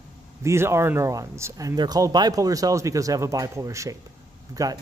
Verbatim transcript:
These are neurons, and they're called bipolar cells because they have a bipolar shape. We've got